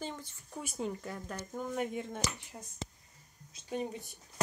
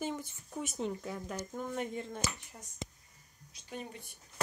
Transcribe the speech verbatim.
что-нибудь вкусненькое дать. Ну, наверное, сейчас что-нибудь